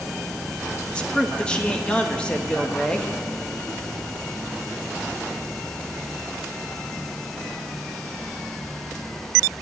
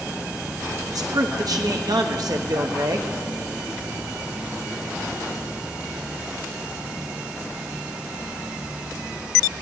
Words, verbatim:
It's proof that she ain't yonder, said Bill Gregg.